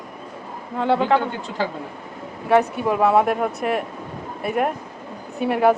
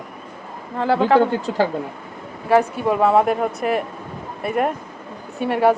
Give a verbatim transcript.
নাহলে আবার কাপড় কিছু থাকবে না। গাইস কি বলবো, আমাদের হচ্ছে এই যে সিমের গাছ